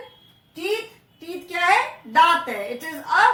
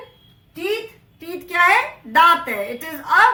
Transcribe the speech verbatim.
Teeth, teeth क्या है? दांत है. It is a